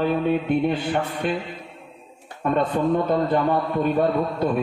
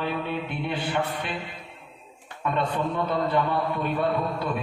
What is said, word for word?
দিনের স্বাস্থ্যে আমরা সুন্নতুল জামাত পরিবারভুক্ত হই।